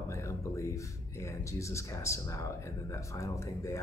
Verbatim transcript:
my unbelief, and Jesus casts them out. And then that final thing they